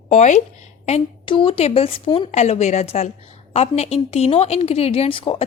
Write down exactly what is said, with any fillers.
Oil and two tablespoon aloe vera gel. आपने इन तीनों ingredients को